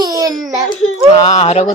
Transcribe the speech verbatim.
Ah,